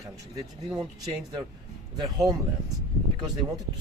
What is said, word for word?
country. They didn't want to change their their homeland because they wanted to